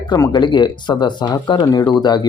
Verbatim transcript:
ಕಾರ್ಯಕ್ರಮಗಳಿಗೆ ಸದಾ ಸಹಕಾರ ನೀಡುವುದಾಗಿ